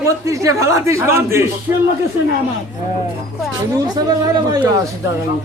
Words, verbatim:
বত্রিশে ফেলাতিস বান্ধিস।